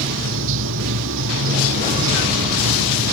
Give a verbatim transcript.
(no speech)